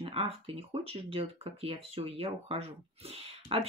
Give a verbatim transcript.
Ах, ты не хочешь делать, как я, все, я ухожу.